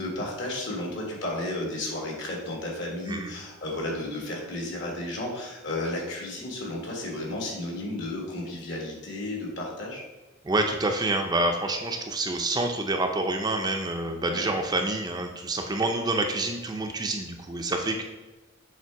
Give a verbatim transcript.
De partage, selon toi, tu parlais, heu, des soirées crêpes dans ta famille, Mmh. heu, voilà, de de faire plaisir à des gens. Heu, la cuisine, selon toi, c'est vraiment synonyme de convivialité, de partage? Ouais, tout à fait, hein. Bah, franchement, je trouve que c'est au centre des rapports humains même, heu, bah, déjà en famille, hein, tout simplement. Nous, dans la cuisine, tout le monde cuisine du coup et ça fait